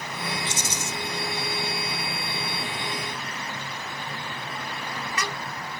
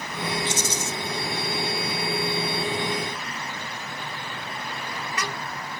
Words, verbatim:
(no speech)